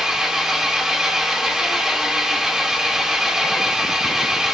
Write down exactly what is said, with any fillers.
(no speech)